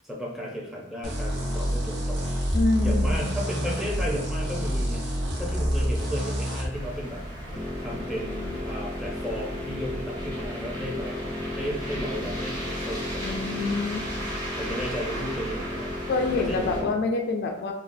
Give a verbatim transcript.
สำหรับการแข่งขันได้การติดต่อด้วยตัวตนอย่างมากถ้าเป็นประเทศไทยอย่างมากก็มีถ้าที่ผมเคยเห็นเคยเห็นในห้างที่เขาเป็นแบบทำเป็นแพลตฟอร์มที่ยกระดับขึ้นมาแล้วให้เราให้ให้เราเราได้ผมไม่ได้ใจว่าเคยเห็นก็เห็นแต่แบบว่าไม่ได้เป็นแบบว่า